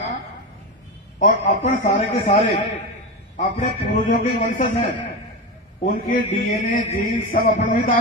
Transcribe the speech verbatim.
और अपन सारे के सारे अपने पूर्वजों के वंशज हैं, उनके डीएनए जीन सब अपन में